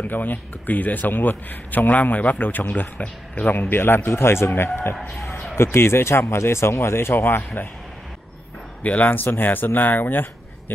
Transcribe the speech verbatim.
các bác nhé, cực kỳ dễ sống luôn. Trong Nam ngoài Bắc đều trồng được. Đấy, cái dòng địa lan tứ thời rừng này. Đấy, cực kỳ dễ chăm và dễ sống và dễ cho hoa. Đây, địa lan Xuân Hè Sơn La các bác nhé.